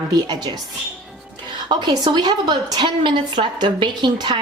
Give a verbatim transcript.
the edges. Okay, so we have about ten minutes left of baking time.